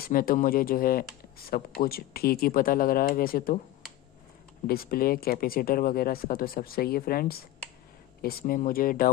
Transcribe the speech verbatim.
इसमें तो मुझे जो है सब कुछ ठीक ही पता लग रहा है। वैसे तो डिस्प्ले कैपेसिटर वगैरह इसका तो सब सही है फ्रेंड्स, इसमें मुझे डाउट